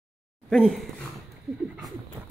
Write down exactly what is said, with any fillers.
何？